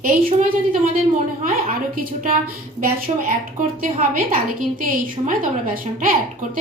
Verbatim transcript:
এই সময় যদি তোমাদের মনে হয় আরও কিছুটা বেসম অ্যাড করতে হবে তাহলে কিন্তু এই সময় তোমরা বেসমটা অ্যাড করতে